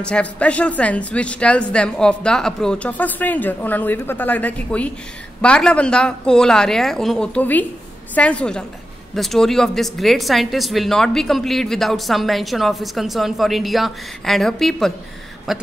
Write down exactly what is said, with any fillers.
have special sense which tells them of the approach of a stranger। उन्होंने ये भी पता लगता है कि कोई बाहरला बंदा कोल आ रहा है, उन्होंने उतों भी सेंस हो जाता है। The story of this great scientist will not be complete without some mention of his concern for India and her people।